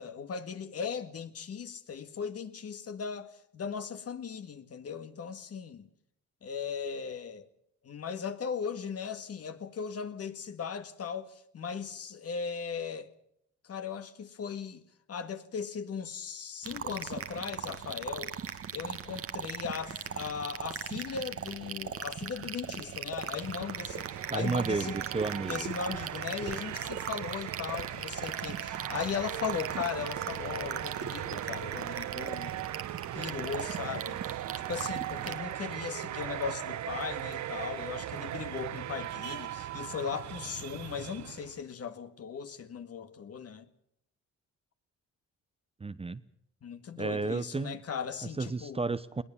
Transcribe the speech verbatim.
O pai dele é dentista e foi dentista da, da nossa família, entendeu? Então, assim, é... mas até hoje, né, assim, é porque eu já mudei de cidade e tal, mas, é... cara, eu acho que foi, ah, deve ter sido uns cinco anos atrás, Rafael, eu encontrei a, a, a filha do, a filha do dentista, né, a irmã desse... A irmã dele, do seu amigo. Desse meu amigo, né, e a gente se falou e tal, não sei o quê. Aí ela falou, cara, ela falou, pirou, sabe? Tipo assim, porque ele não queria seguir o negócio do pai, né, e tal. Eu acho que ele brigou com o pai dele e foi lá pro sul, mas eu não sei se ele já voltou, se ele não voltou, né? Uhum. Muito doido é, isso, tenho... né, cara? Assim, essas tipo... histórias